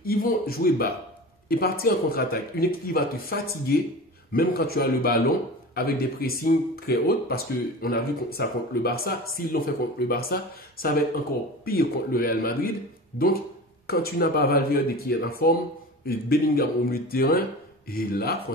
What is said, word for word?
Ils vont jouer bas et partir en contre-attaque. Une équipe qui va te fatiguer, même quand tu as le ballon, avec des pressings très hauts, parce qu'on a vu ça contre le Barça. S'ils l'ont fait contre le Barça, ça va être encore pire contre le Real Madrid. Donc, quand tu n'as pas Valverde qui est en forme, et Bellingham au milieu de terrain, et là,